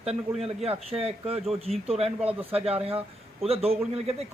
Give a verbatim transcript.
ਤਿੰਨ ਗੋਲੀਆਂ ਲੱਗੀਆਂ। ਅਕਸ਼ੈ ਇੱਕ ਜੋ ਜੀਂਦ ਤੋਂ ਰਹਿਣ ਵਾਲਾ ਦੱਸਿਆ ਜਾ ਰਿਹਾ, ਉਹਦੇ ਦੋ ਗੋਲੀਆਂ ਲੱਗੀਆਂ ਤੇ